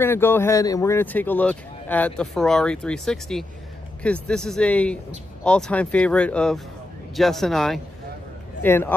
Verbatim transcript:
We're gonna go ahead and we're gonna take a look at the Ferrari three sixty, because this is a all-time favorite of Jess and I. And